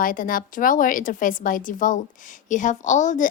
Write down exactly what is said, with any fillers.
an app drawer interface by default. You have all the